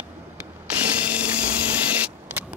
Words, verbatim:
(no speech)